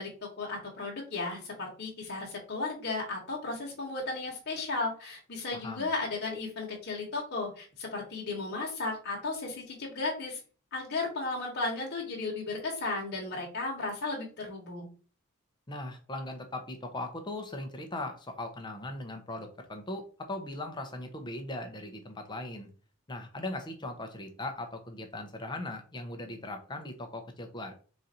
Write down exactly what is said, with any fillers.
balik toko atau produk ya, seperti kisah resep keluarga atau proses pembuatan yang spesial. Bisa Paham. juga adakan event kecil di toko, seperti demo masak atau sesi cicip gratis, agar pengalaman pelanggan tuh jadi lebih berkesan dan mereka merasa lebih terhubung. Nah, pelanggan tetap di toko aku tuh sering cerita soal kenangan dengan produk tertentu atau bilang rasanya tuh beda dari di tempat lain. Nah, ada nggak sih contoh cerita atau kegiatan sederhana yang mudah diterapkan di toko kecil keluarga?